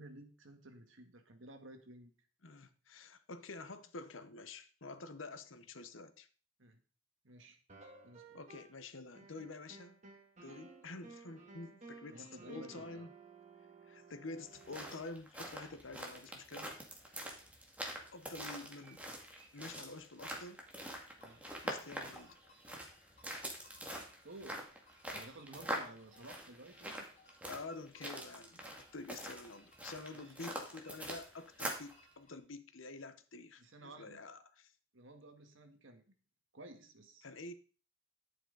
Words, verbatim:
ليد سنتر ميدفيلدر كان بيلعب رايت وينج. اوكي احط بيركامب ماشي، واعتقد ده اسلم تشويس دلوقتي. ماشي اوكي ماشي. يلا دوري بقى يا باشا، دوري the greatest of all time the greatest of all time حط الحته بتاعتها مفيش مشكله. افضل من مش على وش بالاخضر كريستيانو رونالدو. اوه هناخد النهارده على صلاح دلوقتي. I don't care man. كريستيانو رونالدو عشان رونالدو بيك كنت انا ده اكتر بيك افضل بيك لاي لاعب في التاريخ. رونالدو قبل السنه دي كان كويس بس كان ايه